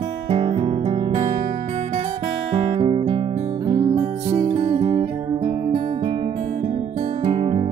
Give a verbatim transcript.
(no speech)